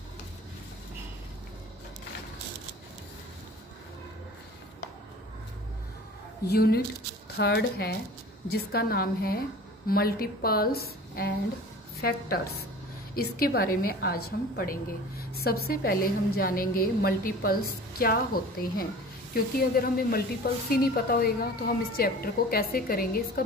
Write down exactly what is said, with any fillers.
Unit third है जिसका नाम है मल्टीपल्स एंड फैक्टर्स। इसके बारे में आज हम पढ़ेंगे। सबसे पहले हम जानेंगे मल्टीपल्स क्या होते हैं, क्योंकि अगर हमें मल्टीपल्स ही नहीं पता होगा तो हम इस चैप्टर को कैसे करेंगे, इसका